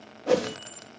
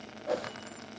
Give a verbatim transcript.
(no speech)